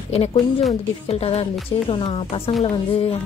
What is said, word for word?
எனக்கு கொஞ்சம் வந்து டிஃபிகல்ட்டாக தான் இருந்துச்சு. ஸோ நான் பசங்களை வந்து